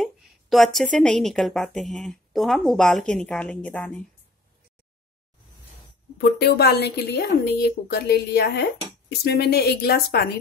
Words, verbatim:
तो अच्छे से नहीं निकल पाते हैं, तो हम उबाल के निकालेंगे दाने। भुट्टे उबालने के लिए हमने ये कुकर ले लिया है। इसमें मैंने एक गिलास पानी